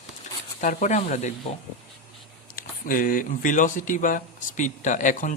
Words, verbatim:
তারপরে আমরা দেখব ভেলোসিটি বা স্পিডটা এখন